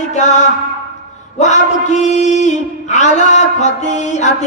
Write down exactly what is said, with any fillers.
ওয়া আবকি আলা খতিআতি